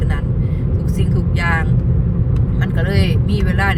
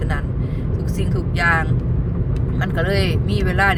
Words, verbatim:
นั้นทุกสิ่งทุกอย่างมันก็เลยมีเวลา